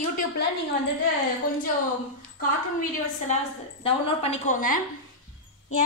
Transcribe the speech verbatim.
யூடியூப்ல நீங்க வந்துட்டு கொஞ்சம் கார்ட்டூன் வீடியோஸ் எல்லாம் டவுன்லோட் பண்ணிக்கோங்க.